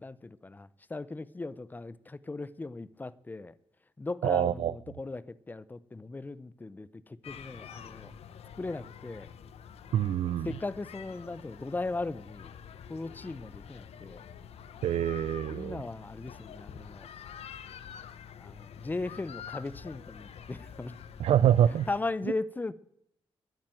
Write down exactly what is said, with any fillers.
なんていうのかな、下請けの企業とか協力企業もいっぱいあって、どっかのところだけってやるとって揉めるっていうんで、結局ね、あの作れなくて、せっかくそのなんていうの土台はあるのに、このチームはできなくて、えー、今はあれですよね、あのあの ジェイエフエル の壁チームとかになって、たまに ジェイツー